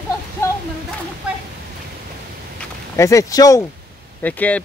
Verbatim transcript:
Ese es show. Es que